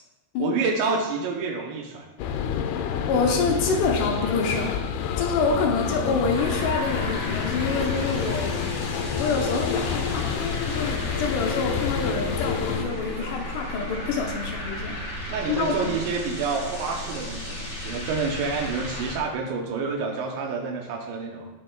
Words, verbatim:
我越着急就越容易摔。我是基本上不会摔，就是我可能就我唯一摔的原因是因为就是我我有时候比较害怕，就比如说我看到有人在我旁边，我一害怕可能会不小心摔一下。那你会做一些比较花式的东西，比如跟着圈，比如急刹，比如左左右的脚交叉的那个刹车那种。